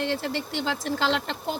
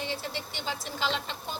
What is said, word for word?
গেছে, দেখতেই পাচ্ছেন কালারটা কত